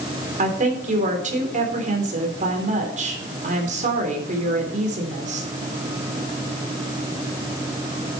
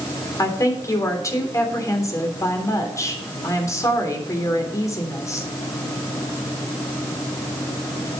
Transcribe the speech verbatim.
I think you are too apprehensive by much. I am sorry for your uneasiness.